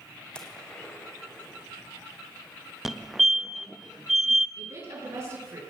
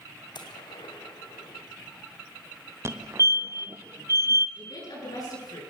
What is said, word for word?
A bit of the rustic fruit.